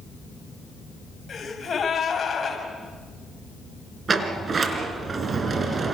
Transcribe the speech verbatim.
(no speech)